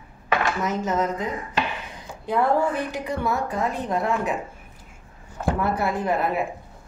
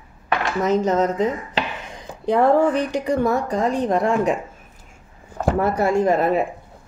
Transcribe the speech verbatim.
மைண்டில் வருது. யாரோ வீட்டுக்கு மா காளி வராங்க மா காளி வராங்க